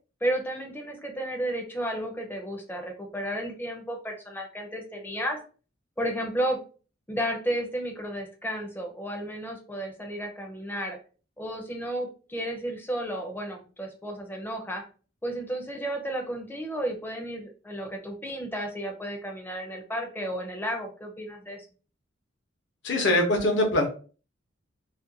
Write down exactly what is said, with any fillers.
Pero también tienes que tener derecho a algo que te gusta, recuperar el tiempo personal que antes tenías, por ejemplo, darte este microdescanso o al menos poder salir a caminar, o si no quieres ir solo, o bueno, tu esposa se enoja, pues entonces llévatela contigo y pueden ir en lo que tú pintas, y ella puede caminar en el parque o en el lago, ¿qué opinas de eso? Sí, sería cuestión de plan